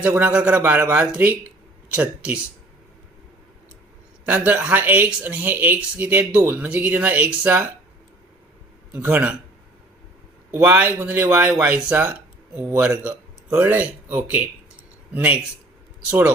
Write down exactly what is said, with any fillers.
चा गुणाकार करा, बारा बारा त्रिक छत्तीस. त्यानंतर हा एक्स आणि हे एक्स किती आहे दोन, म्हणजे किती ना एक्सचा घन, वाय गुणिले वाय वायचा वर्ग. कळलंय? ओके. नेक्स्ट सोडव.